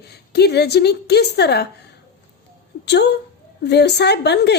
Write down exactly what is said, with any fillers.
कि रजनी किस तरह जो व्यवसाय बन गई